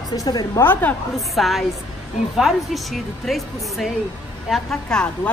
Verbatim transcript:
Vocês estão vendo, moda plus size e vários vestidos, três por cem, é atacado.